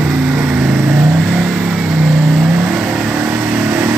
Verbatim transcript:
(no speech)